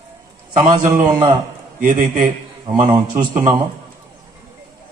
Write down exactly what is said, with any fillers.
సమాజంలో ఉన్న ఏదైతే మనం చూస్తున్నామో